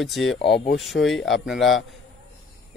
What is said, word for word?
যে অবশ্যই আপনারা